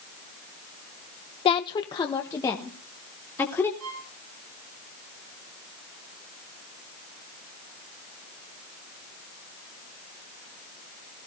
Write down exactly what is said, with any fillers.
Sanch would come after Ben. I couldn't...